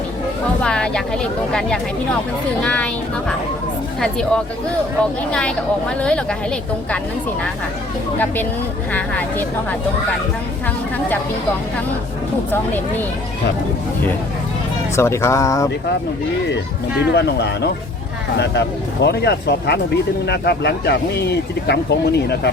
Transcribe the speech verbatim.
เพราะว่าอยากให้เลขตรงกันอยากให้พี่น้องเพิ่นซื้อง่ายเนาะค่ะถ้าสิออกก็คือออกง่ายๆก็ออกมาเลยแล้วก็ให้เลขตรงกันนั่นสินะค่ะก็เป็นหาหาเจ็ดเนาะค่ะตรงกันทั้งทั้งทั้งจับปิงปองทั้งถูกสองเหลี่ยมนี่ครับโอเคสวัสดีครับสวัสดีครับน้องดีน้องดีหรือว่าน้องหลาเนาะนะครับขออนุญาตสอบถามน้องดีทีนึงนะครับหลังจากมีกิจกรรมของมื้อนี้นะครับ